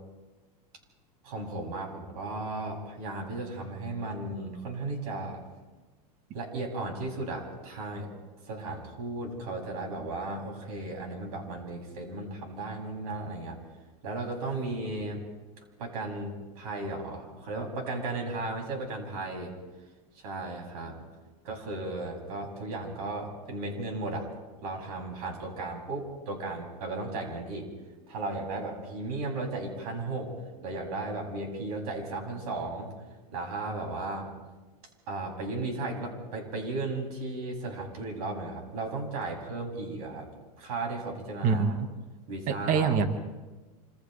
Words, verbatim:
ของผมมาผมก็พยายามที่จะทำให้มันค่อนข้างที่จะละเอียดอ่อนที่สุดอะทางสถานทูตเขาจะได้แบบว่าโอเคอันนี้มันแบบมัน make sense มันทำได้นู่นนั่นอะไรเงี้ยแล้วเราก็ต้องมีประกันภัยหรอเขาเรียกว่าประกันการเดินทางไม่ใช่ประกันภัยใช่ครับก็คือก็ทุกอย่างก็เป็นเม็ดเงินหมดอะเราทำผ่านตัวกลางปุ๊บตัวกลางเราก็ต้องจ่ายเงินอีกถ้าเราอยากได้แบบพรีเมียมเราจ่ายอีกพันหกเราอยากได้แบบ วี ไอ พี เราจ่ายอีกสามพันสองแล้วถ้าแบบว่าไปยื่นวีซ่าอีกไปไปยื่นที่สถานทูตอีกรอบนะครับเราต้องจ่ายเพิ่มอีกครับค่าที่เขาพิจารณาวีซ่าไอ้อย่างอย่าง